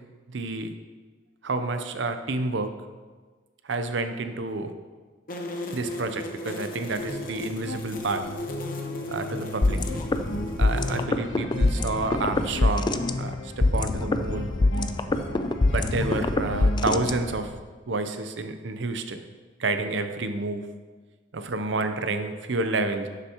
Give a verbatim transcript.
the how much uh, teamwork has went into this project, because I think that is the invisible part uh, to the public. Uh, I believe people saw Armstrong uh, step onto the moon, but there were uh, thousands of voices in, in Houston guiding every move, you know, from monitoring fuel levels